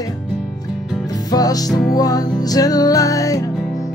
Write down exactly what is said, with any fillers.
The faster ones in line